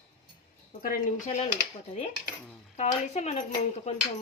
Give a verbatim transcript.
ఒక రెండు నిమిషాలలో ఉడికిపోతుంది. కావాలిస్తే మనకు ఇంకా కొంచెం